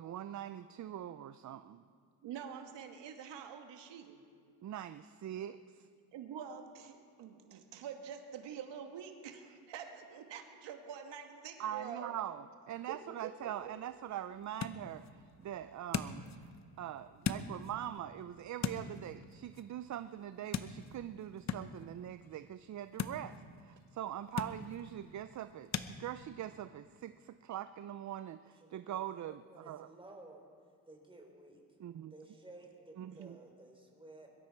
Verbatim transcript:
one ninety-two over something. No, I'm saying, is it, how old is she? ninety-six. Well, for just to be a little weak, that's natural for a ninety-six year old. I know, and that's what I tell, and that's what I remind her, that um, uh, like with Mama, it was every other day. She could do something today, but she couldn't do the something the next day because she had to rest. So um, Polly usually gets up at, girl, she gets up at six o'clock in the morning to go to. Uh, When it's low, they get weak. Mm-hmm. They shake, they, mm-hmm. uh, they sweat.